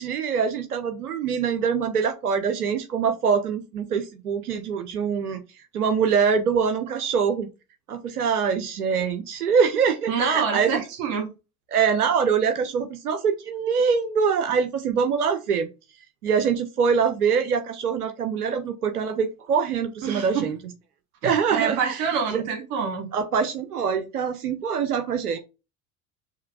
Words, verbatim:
dia, a gente estava dormindo ainda, a irmã dele acorda a gente com uma foto no, no Facebook de, de, um, de uma mulher doando um cachorro. Aí eu falei assim, ai, gente. Na hora, Aí, certinho. É, na hora eu olhei a cachorra e falei assim, nossa, que lindo! Aí ele falou assim, vamos lá ver. E a gente foi lá ver, e a cachorra, na hora que a mulher abriu o portão, ela veio correndo por cima da gente. É, apaixonou, não tem como. Apaixonou, ele tá há cinco anos já com a gente.